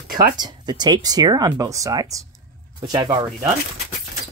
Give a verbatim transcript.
cut the tapes here on both sides, which I've already done.